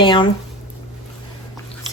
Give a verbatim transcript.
down.